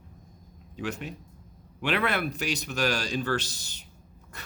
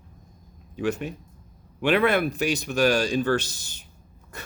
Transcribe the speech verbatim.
You with me? Whenever I'm faced with an inverse